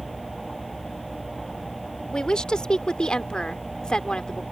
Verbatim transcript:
We wish to speak with the Emperor, said one of the boys.